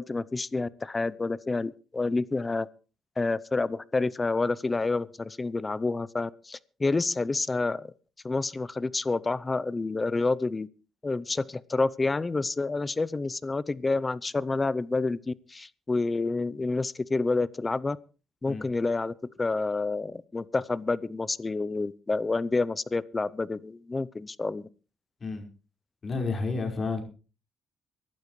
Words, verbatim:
ما فيش ليها اتحاد ولا فيها ولا فيها آه، فرقة محترفة ولا في لعيبة محترفين بيلعبوها، فهي لسه لسه في مصر ما خدتش وضعها الرياضي بشكل احترافي يعني. بس أنا شايف إن السنوات الجاية مع انتشار ملاعب البادل دي والناس كتير بدأت تلعبها مم. ممكن نلاقي على فكرة منتخب بادل مصري و- وأندية مصرية بتلعب بادل، ممكن إن شاء الله. مم. لا دي حقيقة فعلا.